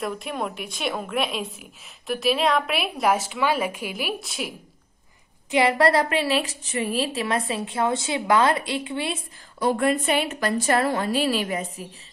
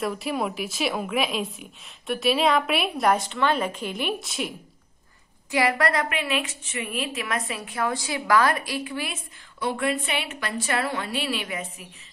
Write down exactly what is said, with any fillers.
સૌથી મોટી છે ઓગણએંસી, તો તેને આપણે લાસ્ટમાં લખેલી છે। ત્યારબાદ આપણે નેક્સ્ટ જોઈએ, તેમાં સંખ્યાઓ છે બાર, એકવીસ, ઓગણસાઠ, પંચાણું અને નેવ્યાસી।